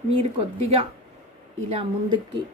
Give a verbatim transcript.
మీరు కొద్దిగా ఇలా ముందుకి